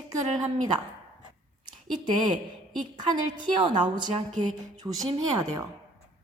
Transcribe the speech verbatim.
체크를 합니다. 이때 이 칸을 튀어나오지 않게 조심해야 돼요.